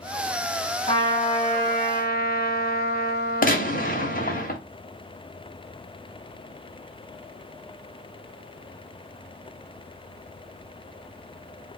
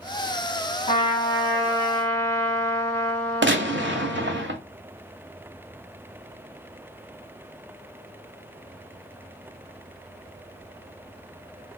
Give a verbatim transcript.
(no speech)